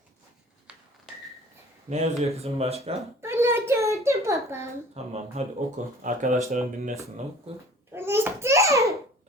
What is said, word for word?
Ne yazıyor kızım başka? Bana gördü babam. Tamam hadi oku. Arkadaşların dinlesin. Oku. Konuştum.